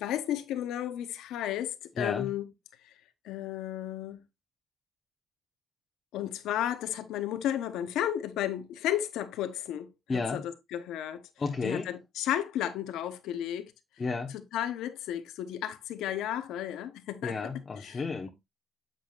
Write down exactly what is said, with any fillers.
weiß nicht genau, wie's heißt. Ja. Ähm, äh und zwar, das hat meine Mutter immer beim Fern äh, beim Fensterputzen hat sie Ja. das gehört. Die hat Okay. dann Schallplatten draufgelegt. Ja. Total witzig, so die achtziger Jahre, ja. Ja, oh schön.